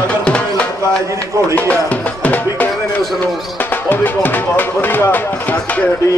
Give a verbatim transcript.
ਅਗਰ ਤੁਹਾਨੂੰ ਲੱਗਦਾ ਹੈ ਜਿਹੜੀ ਘੋੜੀ ਆ ਵੀ ਕਹਿੰਦੇ ਨੇ ਉਸ ਨੂੰ ਉਹਦੀ ਘੋੜੀ ਬਹੁਤ ਵਧੀਆ ਨੱਚ ਕੇ ਹੱਡੀ